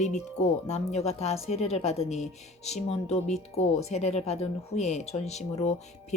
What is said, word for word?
믿고 남녀가 다 세례를 받으니 시몬도 믿고 세례를 받은 후에 전심으로